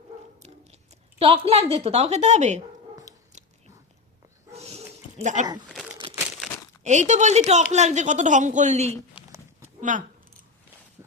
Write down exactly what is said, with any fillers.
টক লাগছে তো, তাও খেতে হবে। এই তো বললি টক লাগছে, কত ঢং করলি। না